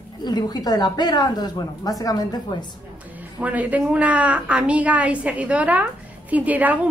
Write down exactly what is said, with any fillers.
el dibujito de la pera, entonces bueno, básicamente fue eso. Bueno, yo tengo una amiga y seguidora, Cintia Hidalgo,